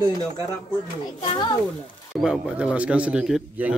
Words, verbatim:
Coba Pak jelaskan sedikit.